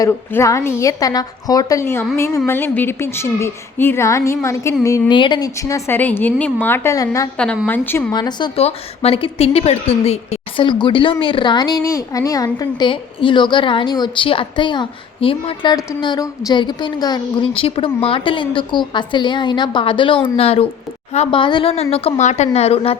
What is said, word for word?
రాణియే తన హోటల్ని అమ్మి మిమ్మల్ని విడిపించింది. ఈ రాణి మనకి నీడనిచ్చినా సరే ఎన్ని మాటలన్నా తన మంచి మనసుతో మనకి తిండి పెడుతుంది. అసలు గుడిలో మీరు రాణిని అని అంటుంటే ఈలోగా రాణి వచ్చి అత్తయ్య ఏం మాట్లాడుతున్నారు, జరిగిపోయిన గురించి ఇప్పుడు మాటలు ఎందుకు, అసలే ఆయన బాధలో ఉన్నారు, ఆ బాధలో నన్ను ఒక మాట అన్నారు, నా